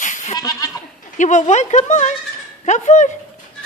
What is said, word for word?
You want one? Come on. Come food.